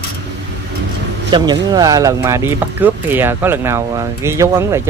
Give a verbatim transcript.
Trong những lần mà đi bắt cướp thì có lần nào ghi dấu ấn lại